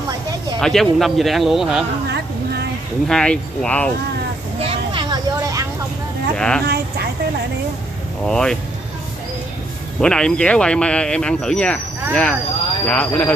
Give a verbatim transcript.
Mời chế về. Ở chế quận năm về đây ăn luôn hả? Quận hai, quận hai. Quận hai, wow. À, chế muốn ăn rồi vô đây ăn không đó. Dạ. Quận hai chạy tới lại đi. Rồi. Bữa nào em ghé qua em em ăn thử nha. À. Nha. Dạ, bữa nay